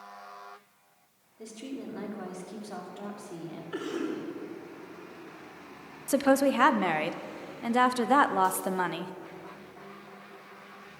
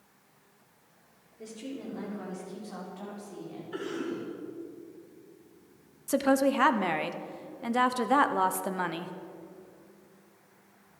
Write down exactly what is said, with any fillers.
This treatment likewise keeps off dropsy. Suppose we had married, and after that lost the money.